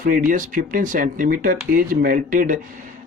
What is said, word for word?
radius fifteen centimeter is melted